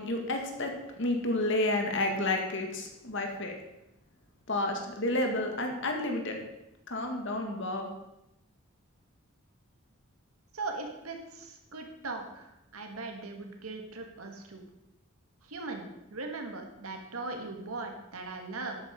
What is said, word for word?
You expect me to lay an egg like it's Wi Fi. Fast, reliable, and unlimited. Calm down, Bob. So if pets could talk, I bet they would guilt trip us too. Human, remember that toy you bought that I love